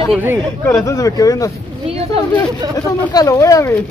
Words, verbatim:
Por fin, corazón se me quedó viendo así. Eso nunca lo voy a ver.